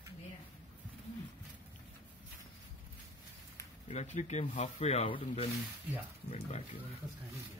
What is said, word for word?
Yeah. Mm. It actually came halfway out and then yeah. went back in. It was kind of